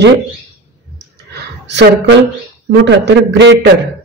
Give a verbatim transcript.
circle मोठा तर greater